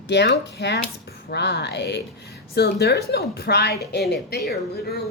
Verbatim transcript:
Downcast pride. So there's no pride in it. They are literally